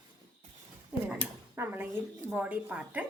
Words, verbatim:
ഇത് കണ്ടോ, നമ്മൾ ഈ ബോഡി പാർട്ട്